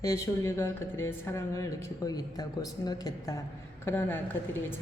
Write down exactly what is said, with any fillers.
애슐리가 그들의 사랑을 느끼고 있다고 생각했다. 그러나 그들이